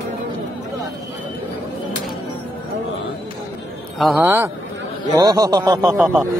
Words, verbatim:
हाँ हाँ। ओह